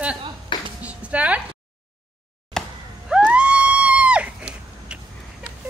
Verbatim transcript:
Start.